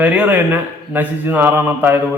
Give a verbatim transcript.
career തന്നെ നശിച്ച് നാറാണത്തായതുപോലെ